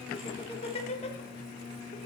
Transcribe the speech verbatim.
(no speech)